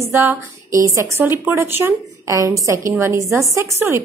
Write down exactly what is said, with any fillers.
is the asexual reproduction and second one is the sexual reproduction.